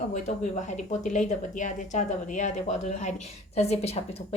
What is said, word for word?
ꯑꯕꯣꯏ ꯇꯧꯕꯤꯕ ꯍꯥꯏꯗꯤ ꯄꯣꯠꯇꯤ ꯂꯩꯗꯕꯗꯤ ꯌꯥꯗꯦ ꯆꯥꯗꯕꯗꯤ ꯌꯥꯗꯦꯀꯣ ꯑꯗꯨꯅ ꯍꯥꯏꯗꯤ ꯁꯖꯦ ꯄꯩꯁꯥ ꯄꯤꯊꯣꯛꯄ